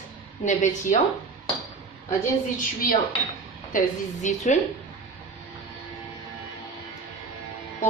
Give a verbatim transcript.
نباتيه. غادي نزيد شويه تاع زيت الزيتون